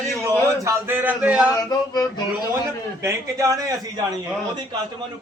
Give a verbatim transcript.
loan ਚੱਲਦੇ ਰਹਿੰਦੇ ਆ ਲੋਨ ਬੈਂਕ ਜਾਣੇ ਅਸੀਂ ਜਾਣੀ ਹੈ ਉਹਦੀ ਕਸਟਮਰ ਨੂੰ